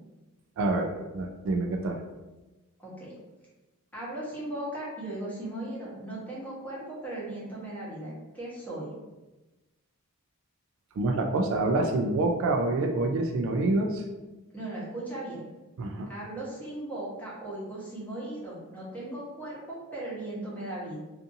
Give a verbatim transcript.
A ver, dime qué tal. Ok. Hablo sin boca y oigo sin oído. No tengo cuerpo, pero el viento me da vida. ¿Qué soy? ¿Cómo es la cosa? ¿Habla sin boca, oye, oye sin oídos? No, no, escucha bien. Ajá. Hablo sin boca, oigo sin oído. No tengo cuerpo, pero el viento me da vida.